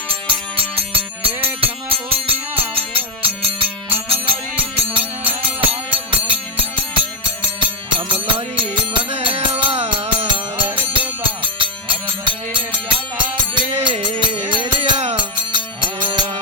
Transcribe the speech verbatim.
(no speech)